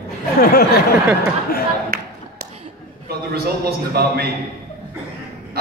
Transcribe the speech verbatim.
But the result wasn't about me.